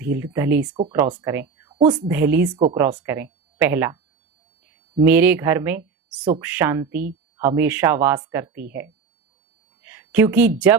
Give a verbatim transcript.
दहलीज को क्रॉस करें, उस दहलीज को क्रॉस करें। पहला, मेरे घर में सुख शांति हमेशा वास करती है, क्योंकि जब